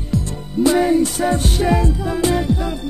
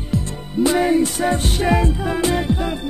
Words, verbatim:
Many self-shame,